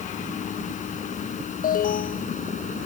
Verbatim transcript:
(no speech)